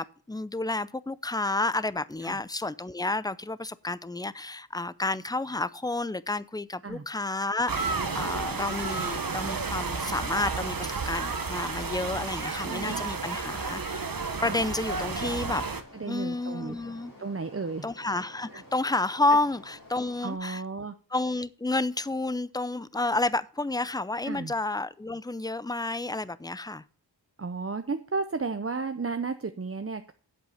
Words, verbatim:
อืม ดูแลพวกลูกค้า อะไรแบบเนี้ค่ย ะ ส่วนตรงเนี้ยเราคิดว่าประสบการณ์ตรงเนี้ย อ่า การเข้าหาคน หรือการคุยกับค่ลูกะ ค้า อ่า เรามี เรามีความสามารถ เรามีประสบการณ์มา มาเยอะ อะไรอย่างเงี้ยค่ะ ไม่น่าจะมีปัญหา ประเด็นจะอยู่ตรงที่แบบ อประเด็นือยู่ตรง ม ตรงไหนเอ่ย? ตรงหา ตรงหาห้อง ตรง อ๋อ ตรงเงินทุน ตรง เอ่อ อะไรแบบพวกเนี้ยค่ะว่า เอ๊คะ ่มันจะลงทุนเยอะไหม? อะไรแบบเนี้ยค่ะ อ๋อ งั้นก็แสดงว่า ณ ณ จุดเนี้ยเนี่ย